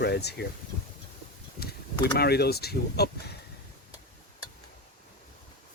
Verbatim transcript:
threads here. We marry those two up.